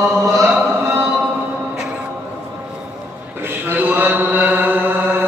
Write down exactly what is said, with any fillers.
الله أكبر. أشهد أن لا